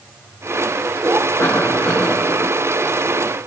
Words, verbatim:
(no speech)